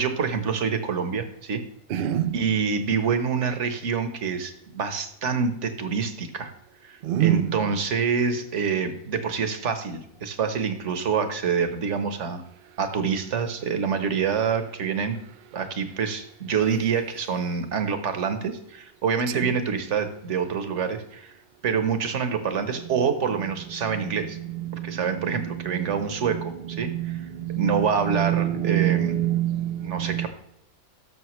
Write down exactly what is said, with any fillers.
yo, por ejemplo, soy de Colombia, ¿sí? Uh-huh. Y vivo en una región que es bastante turística. Uh-huh. Entonces, eh, de por sí es fácil, es fácil incluso acceder, digamos, a, a turistas. Eh, la mayoría que vienen aquí, pues yo diría que son angloparlantes. Obviamente sí. Viene turista de, de otros lugares, pero muchos son angloparlantes o por lo menos saben inglés, porque saben, por ejemplo, que venga un sueco, ¿sí? No va a hablar, eh, no sé qué